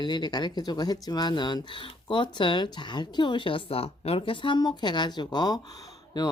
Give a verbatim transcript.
일일이 가르쳐주고 했지만은 꽃을 잘 키우셨어. 이렇게 삽목해가지고